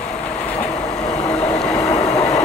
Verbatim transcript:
(no speech)